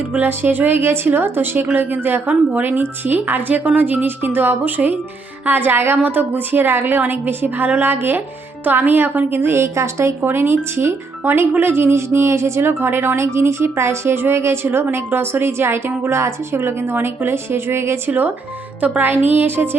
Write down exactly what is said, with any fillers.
গুলা শেষ হয়ে গিয়েছিল, তো সেগুলো কিন্তু এখন ভরে নিচ্ছি। আর যে কোনো জিনিস কিন্তু অবশ্যই জায়গা মতো গুছিয়ে রাখলে অনেক বেশি ভালো লাগে। তো আমি এখন কিন্তু এই কাজটাই করে নিচ্ছি। অনেকগুলো জিনিস নিয়ে এসেছিলো, ঘরের অনেক জিনিসই প্রায় শেষ হয়ে গেছিলো, মানে গ্রসারি যে আইটেমগুলো আছে সেগুলো কিন্তু অনেকগুলোই শেষ হয়ে গেছিলো। তো প্রায় নিয়ে এসেছে,